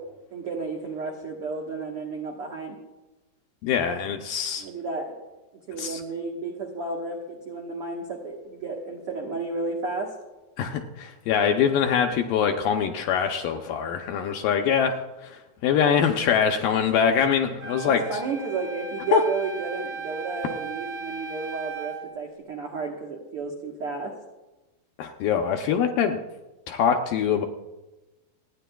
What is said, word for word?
thinking that you can rush your build and then ending up behind. Yeah, and it's... You do that to win League because Wild Rift gets you in the mindset that you get infinite money really fast. Yeah, I've even had people like call me trash so far, and I'm just like, yeah, maybe I am trash coming back. I mean, it was like... It's funny because like, if you get really good at Dota or League, when you go to Wild Rift, it's actually kind of hard because it feels too fast. Yo, I feel like I've talked to you about...